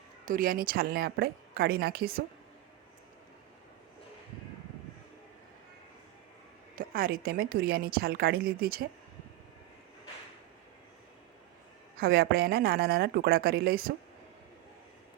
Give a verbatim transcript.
તુરિયાની છાલને આપણે કાઢી નાખીશું. તો આ રીતે મેં તુરિયાની છાલ કાઢી લીધી છે. હવે આપણે એના નાના નાના ટુકડા કરી લઈશું.